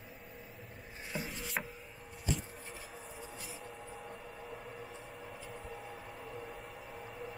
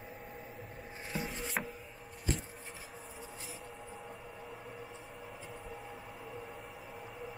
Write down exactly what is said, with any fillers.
(no speech)